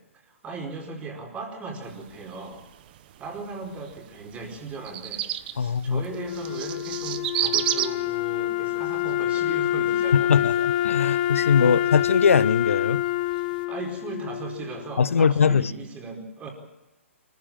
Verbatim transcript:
아, 이 녀석이 아빠한테만 잘 못해요. 다른 사람들한테 굉장히 친절한데 어. 저에 대해서는 왜 이렇게 좀 벽을 세우고 이렇게 사사건건 시비를 거는지 잘 모르겠어요. 혹시 뭐 사춘기 아닌가요? 아이 스물다섯이라서 아 납득이 스물다섯. 이미 지난